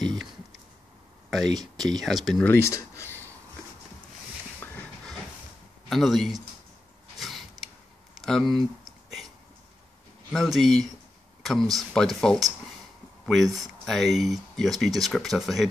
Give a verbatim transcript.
E A key has been released. Another um, Melody comes by default with a U S B descriptor for H I D